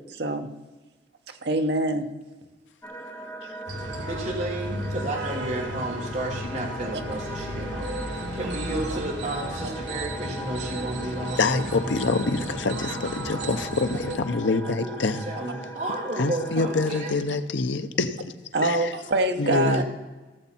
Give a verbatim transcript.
So, amen. Mitchell, because I know you're at home, Star, she not feeling well, so she at home. Can we yield to the uh, Sister Mary, because you know she won't be long. I ain't gonna be long either, because I just want to jump on for a minute. I'm gonna lay back down. I feel better than I did. Oh, praise God.